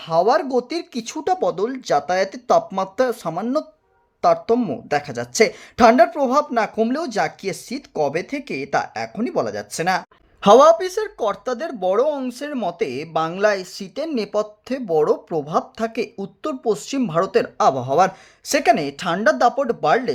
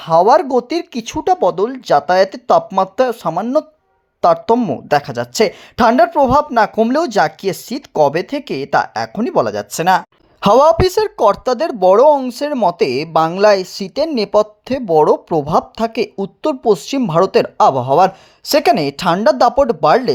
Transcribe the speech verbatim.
হাওয়ার গতির কিছুটা বদল, যাতায়াতের তাপমাত্রা সামান্য তারতম্য দেখা যাচ্ছে। ঠান্ডার প্রভাব না কমলেও জাঁকিয়ে শীত কবে থেকে তা এখনই বলা যাচ্ছে না। হাওয়া অফিসের কর্তাদের বড় অংশের মতে বাংলায় শীতের নেপথ্যে বড় প্রভাব থাকে উত্তর পশ্চিম ভারতের আবহাওয়ার। সেখানে ঠান্ডার দাপট বাড়লে